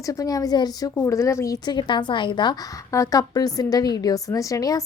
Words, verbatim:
വെച്ചപ്പോൾ ഞാൻ വിചാരിച്ചു കൂടുതൽ റീച്ച് കിട്ടാൻ സാധ്യത കപ്പിൾസിൻ്റെ വീഡിയോസ് എന്ന് വെച്ചിട്ടുണ്ടെങ്കിൽ